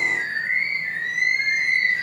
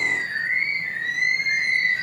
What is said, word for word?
(no speech)